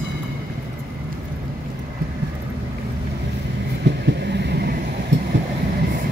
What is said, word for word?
(no speech)